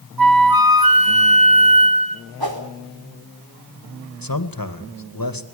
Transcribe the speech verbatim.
Sometimes less